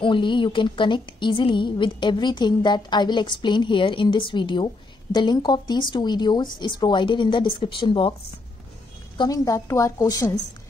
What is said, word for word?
only you can connect easily with everything that I will explain here in this video. The link of these two videos is provided in the description box. Coming back to our questions,